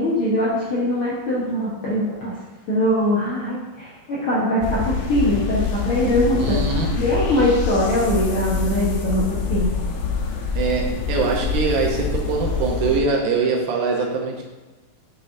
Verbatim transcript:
Eu acho que ele não é tanto uma preocupação. Ai, é claro, vai ficar com o filho, vai ficar pra herança. É uma história, é um legado, né? Então, assim. É, eu acho que aí você tocou no ponto. Eu ia, eu ia falar exatamente